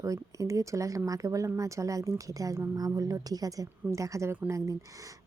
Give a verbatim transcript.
তো এদিকে চলে আসলাম, মাকে বললাম মা চলো একদিন খেতে আসবো। মা বললো ঠিক আছে দেখা যাবে কোনো একদিন।